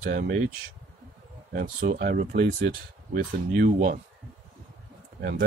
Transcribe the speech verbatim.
damaged, and so I replace it with a new one. And